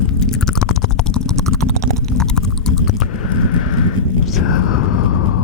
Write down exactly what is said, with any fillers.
So